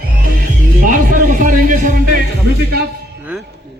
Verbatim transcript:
sir ఒకసారి ఏం చేశారంటే మ్యూజిక్ ఆఫ్